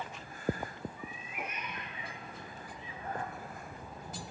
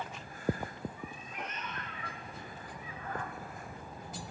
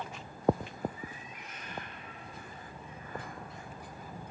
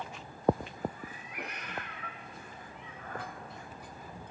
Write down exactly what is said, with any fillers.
(no speech)